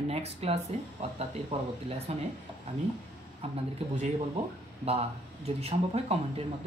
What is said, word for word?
next ক্লাসে অর্থাৎ এর পরবর্তী লেসনে আমি আপনাদেরকে বুঝিয়ে বলবো, বা যদি সম্ভব হয় কমেন্টের মধ্যে